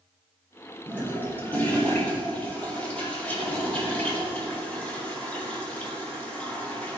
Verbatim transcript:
(no speech)